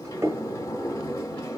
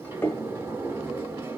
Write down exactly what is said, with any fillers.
(no speech)